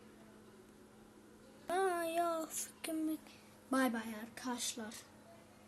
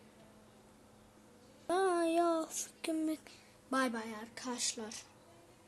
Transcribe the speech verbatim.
Aa ya sıkıntı. Bay bay arkadaşlar.